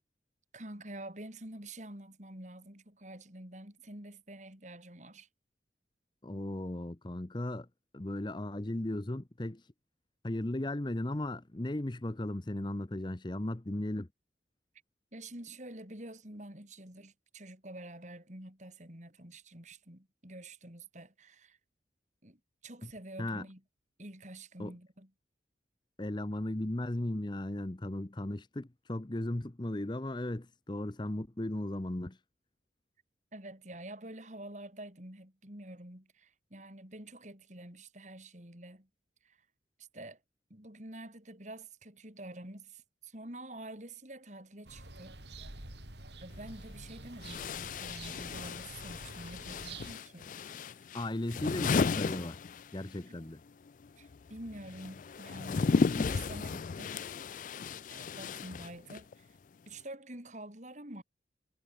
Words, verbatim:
Kanka ya benim sana bir şey anlatmam lazım çok acilinden. Senin desteğine ihtiyacım var. Oo kanka, böyle acil diyorsun. Pek hayırlı gelmedin ama neymiş bakalım senin anlatacağın şey? Anlat, dinleyelim. Ya şimdi şöyle biliyorsun ben üç yıldır bir çocukla beraberdim. Hatta seninle tanıştırmıştım görüştüğümüzde. Çok seviyordum. Ha, İlk, ilk o aşkımdı. elemanı bilmez miyim ya? Yani tanı- tanıştık. Çok gözüm tutmadıydı ama evet, doğru, sen mutluydun o zamanlar. Evet ya ya böyle havalardaydım hep bilmiyorum. Yani beni çok etkilemişti her şeyiyle. İşte bugünlerde de biraz kötüydü aramız. Sonra o ailesiyle tatile çıktı. E, Ben de bir şey demedim tabii ki yani bir ailesi sonuçta ne diyebilirim ki? Ailesiyle mi çıktı acaba? Gerçekten de. Bilmiyorum yani Hindistan'a gitti. Batım'daydı. Üç dört gün kaldılar ama